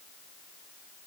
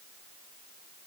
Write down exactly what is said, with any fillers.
(no speech)